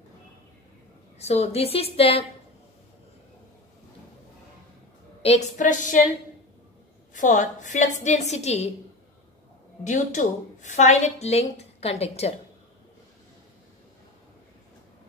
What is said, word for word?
So this is the expression for flux density due to finite length conductor.